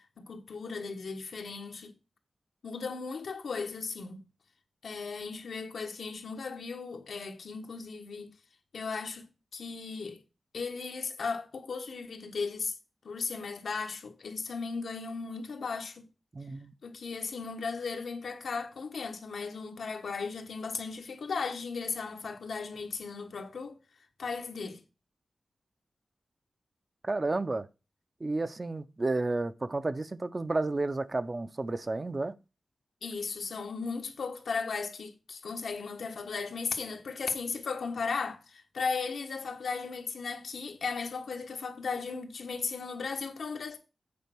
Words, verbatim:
a cultura deles é diferente. Muda muita coisa, assim. É, a gente vê coisas que a gente nunca viu, é, que inclusive eu acho que eles, a- o custo de vida deles, por ser mais baixo, eles também ganham muito abaixo. Uhum. Porque assim, um brasileiro vem pra cá, compensa, mas um paraguaio já tem bastante dificuldade de ingressar numa faculdade de medicina no próprio país dele. Caramba! E assim, é, por conta disso, então que os brasileiros acabam sobressaindo, é? E isso são muitos poucos paraguaios que, que conseguem manter a faculdade de medicina. Porque, assim, se for comparar, para eles a faculdade de medicina aqui é a mesma coisa que a faculdade de medicina no Brasil para um brasileiro.